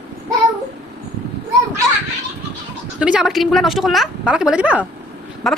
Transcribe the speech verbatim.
তুমি যে আমার ক্রিমগুলো নষ্ট করলা, বাবাকে বলে দিবা? বাবা